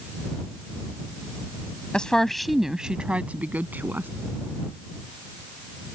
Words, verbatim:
As far as she knew, she tried to be good to us.